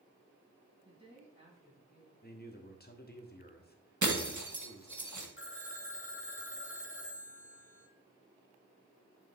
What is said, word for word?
The day after the they knew the rotundity of the earth.